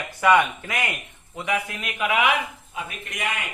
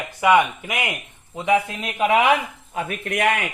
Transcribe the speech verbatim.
action कि नहीं, उदासीनीकरण अभिक्रियाएं